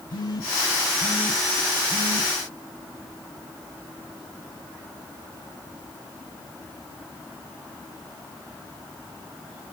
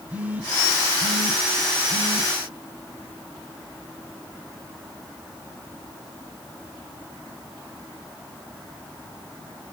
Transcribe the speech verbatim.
(no speech)